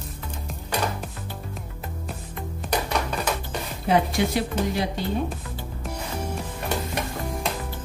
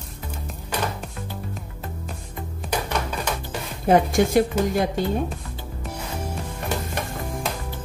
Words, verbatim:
ये अच्छे से फूल जाती है।